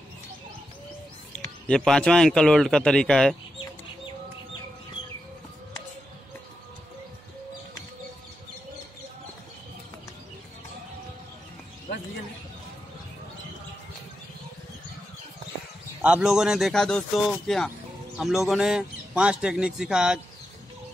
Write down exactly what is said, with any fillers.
ये पांचवा ankle hold का तरीका है। आप लोगों ने देखा दोस्तों कि हम लोगों ने पांच टेक्निक सिखा।